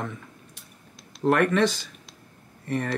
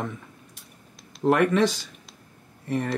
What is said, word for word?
um, lightness, and